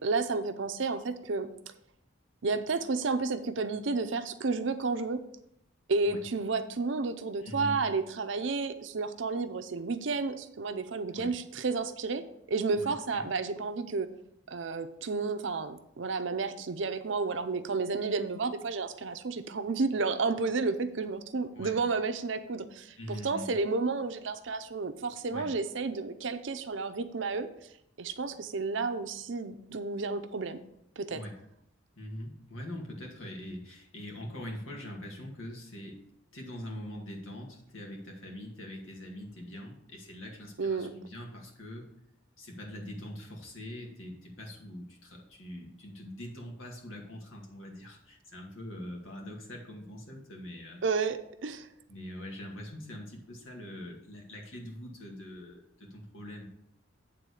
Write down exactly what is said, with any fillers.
là, ça me fait penser en fait que il y a peut-être aussi un peu cette culpabilité de faire ce que je veux quand je veux. Et oui. tu vois tout le monde autour de toi mmh. aller travailler, leur temps libre c'est le week-end, sauf que moi des fois le week-end oui. je suis très inspirée et je me force à, bah j'ai pas envie que euh, tout le monde, enfin voilà ma mère qui vit avec moi ou alors mais quand mes amis viennent me voir, des fois j'ai l'inspiration, j'ai pas envie de leur imposer le fait que je me retrouve devant ma machine à coudre. Mmh. Pourtant c'est les moments où j'ai de l'inspiration, donc forcément ouais. j'essaye de me calquer sur leur rythme à eux et je pense que c'est là aussi d'où vient le problème, peut-être. Ouais. Mmh. Ouais, non, peut-être. Et, et encore une fois, j'ai l'impression que c'est t'es dans un moment de détente, t'es avec ta famille, t'es avec tes amis, t'es bien. Et c'est là que l'inspiration mmh. vient parce que c'est pas de la détente forcée, t'es, t'es pas sous, tu, te, tu, tu ne te détends pas sous la contrainte, on va dire. C'est un peu euh, paradoxal comme concept, mais, euh, ouais. mais ouais, j'ai l'impression que c'est un petit peu ça le, la, la clé de voûte de, de ton problème.